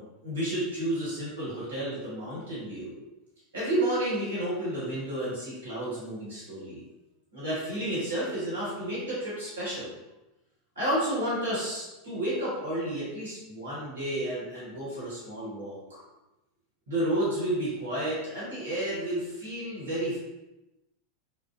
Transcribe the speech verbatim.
We should choose a simple hotel with a mountain view. Every morning we can open the window and see clouds moving slowly. That feeling itself is enough to make the trip special. I also want us to wake up early at least one day and, and go for a small walk. The roads will be quiet and the air will feel very